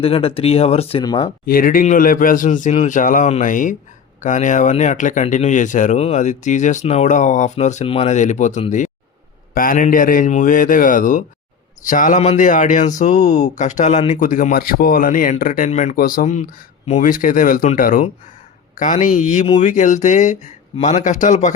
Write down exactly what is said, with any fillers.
ఎందుకంటే three hours cinema. ఎడిటింగ్లో లేపేయాల్సిన సీన్లు చాలా ఉన్నాయి, కానీ అవన్నీ అట్లే కంటిన్యూ చేశారు. అది తీసేస్తున్నా కూడా హాఫ్ అన్ అవర్ సినిమా అనేది వెళ్ళిపోతుంది. పాన్ ఇండియా రేంజ్ మూవీ అయితే కాదు. చాలామంది ఆడియన్స్ కష్టాలన్నీ కొద్దిగా మర్చిపోవాలని ఎంటర్టైన్మెంట్ కోసం మూవీస్కి అయితే వెళ్తుంటారు. కానీ ఈ మూవీకి వెళ్తే మన కష్టాలు పక్క